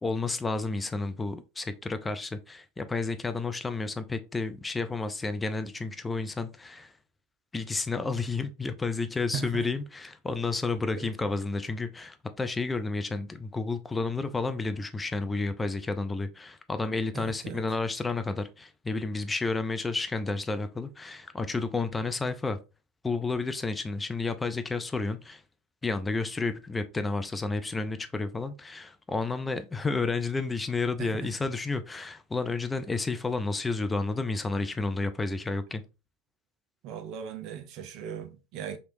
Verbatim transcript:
olması lazım insanın bu sektöre karşı. Yapay zekadan hoşlanmıyorsan pek de bir şey yapamazsın yani genelde, çünkü çoğu insan bilgisini alayım, yapay zeka sömüreyim, ondan sonra bırakayım kafasında. Çünkü hatta şeyi gördüm geçen, Google kullanımları falan bile düşmüş yani bu yapay zekadan dolayı. Adam elli tane Evet, sekmeden evet. araştırana kadar, ne bileyim biz bir şey öğrenmeye çalışırken dersle alakalı açıyorduk on tane sayfa. Bul bulabilirsen içinden. Şimdi yapay zeka soruyorsun. Bir anda gösteriyor webde ne varsa, sana hepsini önüne çıkarıyor falan. O anlamda öğrencilerin de işine yaradı ya. İnsan düşünüyor. Ulan önceden essay falan nasıl yazıyordu, anladın mı insanlar iki bin onda yapay zeka yokken? Vallahi ben de şaşırıyorum. Ya